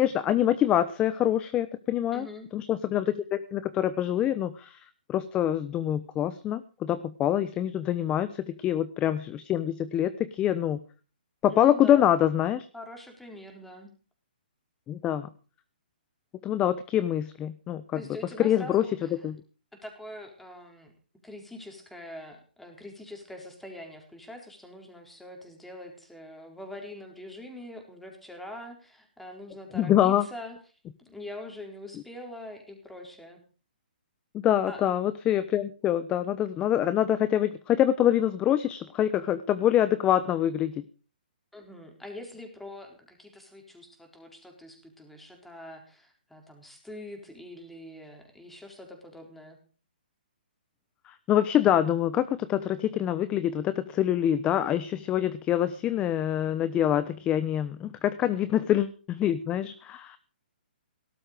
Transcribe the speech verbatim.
Конечно, они мотивация хорошая, я так понимаю. Мгм. Потому что особенно вот эти женщины, которые пожилые, ну, просто думаю: "Классно, куда попала". Если они тут занимаются, такие вот прям в в семьдесят лет, такие, ну, попала Ну куда да, надо, знаешь. хороший пример, да. Да. Поэтому да, вот такие мысли. Ну, То как есть бы у тебя поскорее сразу сбросить вот это. такое, ам, критическое, э, критическое состояние включается, что нужно все это сделать, э, в аварийном режиме уже вчера, э, нужно Да, торопиться, я уже не успела и прочее. да, А, да, вот всё, прям всё, да, надо надо надо хотя бы хотя бы половину сбросить, чтобы как-то более адекватно выглядеть. мгм. А если про к какие-то свои чувства, то вот что ты испытываешь? Это, э, там стыд или еще что-то подобное? Ну, вообще, да, думаю, как вот это отвратительно выглядит, вот этот целлюлит, да. А еще сегодня такие лосины, э, надела, а такие они, ну, такая ткань, видно целлюлит, знаешь.